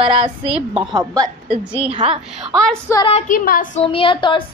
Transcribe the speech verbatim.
स्वरा से मोहब्बत। जी हाँ, और स्वरा की मासूमियत और